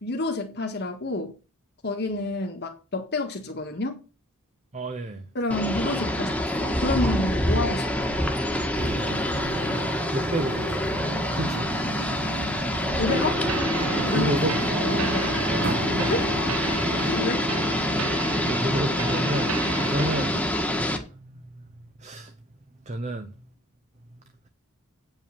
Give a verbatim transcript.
유로 잭팟이라고 거기는 막 몇백억씩 주거든요. 어, 네. 그러면 유로 잭팟이 그러면 뭐 하고 싶어요? 몇백억. 오백억? 오백억? 저는